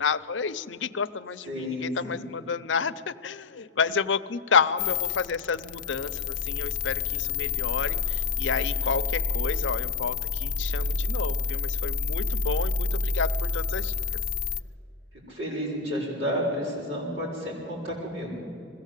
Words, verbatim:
Ela falou, ixi, ninguém gosta mais de sim, mim, ninguém tá mais mandando nada. Mas eu vou com calma, eu vou fazer essas mudanças, assim, eu espero que isso melhore. E aí, qualquer coisa, ó, eu volto aqui e te chamo de novo, viu? Mas foi muito bom e muito obrigado por todas as dicas. Fico feliz em te ajudar, precisando, pode sempre contar comigo.